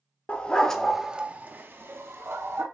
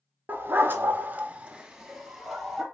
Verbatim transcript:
(no speech)